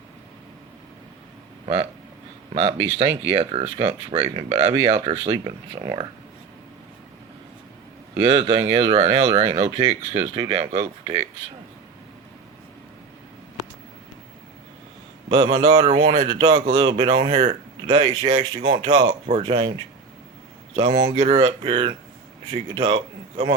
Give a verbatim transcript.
Might, might be stinky after the skunk sprays me, but I'd be out there sleeping somewhere. The other thing is, right now there ain't no ticks because it's too damn cold for ticks. But my daughter wanted to talk a little bit on here today. She actually gonna talk for a change. So I'm gonna get her up here and she can talk. Come on.